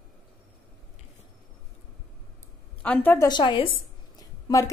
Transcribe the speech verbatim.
Antardasha is Mercury